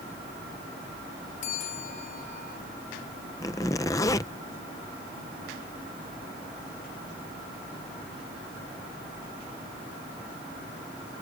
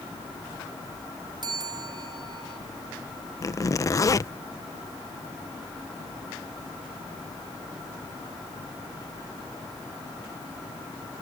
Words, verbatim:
(no speech)